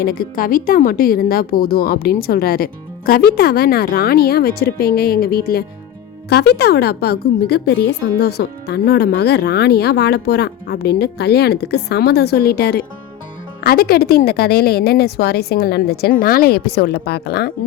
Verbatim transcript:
எனக்கு கவிதா மட்டும் இருந்தா போதும் அப்படின்னு சொல்றாரு. கவிதாவை நான் ராணியா வச்சிருப்பேங்க எங்க வீட்டுல. கவிதாவோட அப்பாவுக்கு மிகப்பெரிய சந்தோஷம், தன்னோட மக ராணியா வாழ போறான் அப்படின்னு கல்யாணத்துக்கு சம்மதம் சொல்லிட்டாரு. அதுக்கடுத்து இந்த கதையில என்னென்ன சுவாரஸ்யங்கள் நடந்துச்சுன்னு நாளை எபிசோட்ல பார்க்கலாம்.